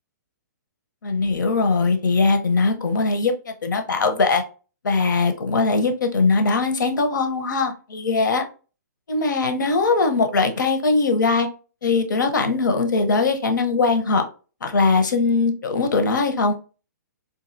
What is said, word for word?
Mình hiểu rồi, thì ra thì nó cũng có thể giúp cho tụi nó bảo vệ và cũng có thể giúp cho tụi nó đón ánh sáng tốt hơn luôn ha, hay ghê á. Nhưng mà nếu á mà một loại cây có nhiều gai thì tụi nó có ảnh hưởng gì tới cái khả năng quang hợp hoặc là sinh trưởng của tụi nó hay không?